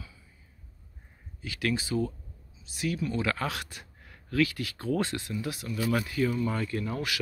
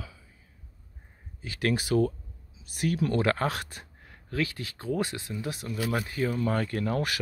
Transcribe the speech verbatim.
ich denke so sieben oder acht richtig große sind das. Und wenn man hier mal genau schaut,